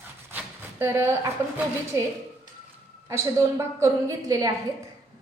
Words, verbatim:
तर आपण कोबीचे असे दोन भाग करून घेतलेले आहेत.